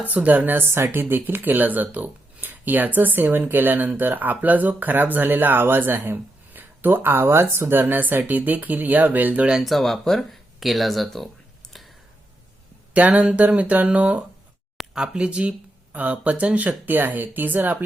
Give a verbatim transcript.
सुधारण्यासाठी देखील केला जातो. याचं सेवन केल्यानंतर आपला जो खराब झालेला आवाज आहे तो आवाज सुधारण्यासाठी देखील या वेलदोड्यांचा वापर केला जातो. त्यानंतर मित्रांनो, आपली जी पचनशक्ती आहे ती जर आपली